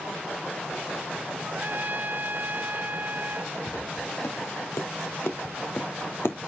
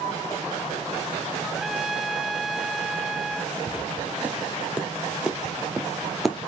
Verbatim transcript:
(no speech)